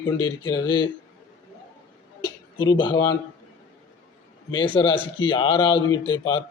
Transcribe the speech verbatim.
கொண்டிருக்கிறது. குரு பகவான் மேசராசிக்கு ஆறாவது வீட்டை பார்த்து